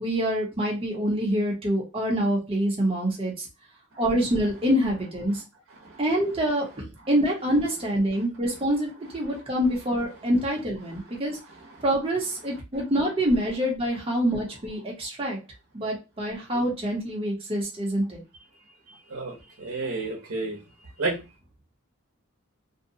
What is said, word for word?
We are might be only here to earn our place amongst its original inhabitants. And uh, in that understanding, responsibility would come before entitlement, because progress, it would not be measured by how much we extract, but by how gently we exist, isn't it? Okay, okay. Like